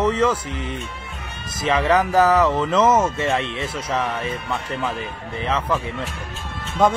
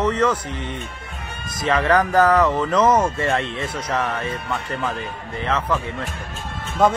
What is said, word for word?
Obvio, si, si agranda o no, queda ahí. Eso ya es más tema de, de A F A que nuestro.